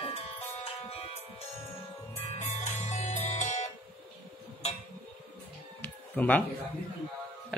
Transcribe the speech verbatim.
Kembang